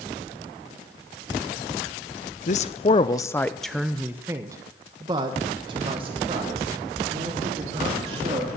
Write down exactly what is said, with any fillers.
This horrible sight turned me faint, but, to my surprise, Nancy did not show